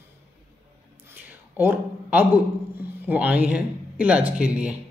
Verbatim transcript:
और अब वो आई हैं इलाज के लिए।